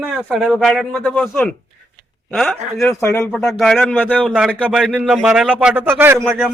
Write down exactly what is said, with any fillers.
सडेल गाड्यांमध्ये बसून, म्हणजे सडेल पटाक गाड्यांमध्ये लाडक्या बहिणींना मरायला पाठवता काय मग